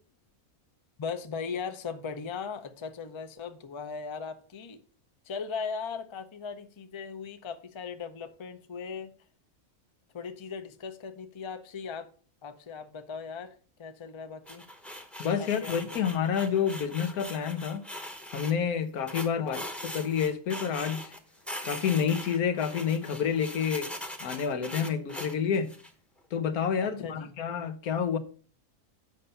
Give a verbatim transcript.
बस भाई यार, सब बढ़िया। अच्छा चल रहा है, सब दुआ है यार आपकी। चल रहा है यार, काफी सारी चीजें हुई, काफी सारे डेवलपमेंट्स हुए। थोड़ी चीजें डिस्कस करनी थी आपसे ही। आप आपसे आप बताओ यार, क्या चल रहा है बाकी बस यार आपका। वही हमारा जो बिजनेस का प्लान था। हमने काफ़ी बार बात हाँ। तो कर ली है इस पे, पर आज काफ़ी नई चीज़ें, काफ़ी नई खबरें लेके आने वाले थे हम एक दूसरे के लिए। तो बताओ यार, अच्छा तुम्हारा जी। क्या क्या हुआ?